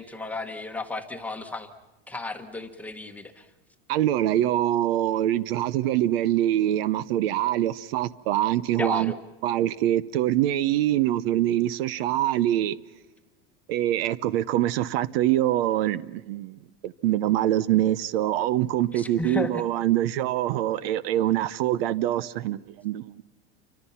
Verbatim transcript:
magari una partita quando fa un card incredibile? Allora, io ho giocato più a livelli amatoriali, ho fatto anche qual- Chiaro. qualche torneino, torneini sociali, e ecco, per come sono fatto io, mm, meno male ho smesso, ho un competitivo quando gioco e, e una foga addosso che non mi rendo conto.